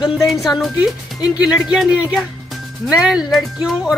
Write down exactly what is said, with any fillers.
गंदे इंसानों की इनकी लड़कियां नहीं है क्या? मैं लड़कियों और